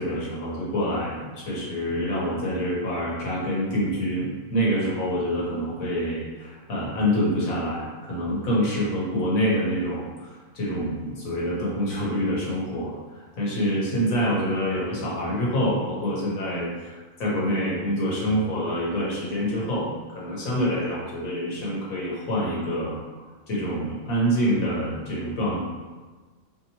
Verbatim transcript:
的时候就过来，确实让我在这一块儿扎根定居。那个时候我觉得可能会呃安顿不下来，可能更适合国内的那种这种所谓的灯红酒绿的生活。但是现在我觉得有了小孩之后，包括现在在国内工作生活了一段时间之后，可能相对来讲，我觉得人生可以换一个这种安静的这种状